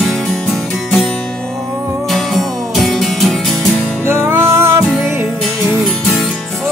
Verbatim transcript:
(no speech)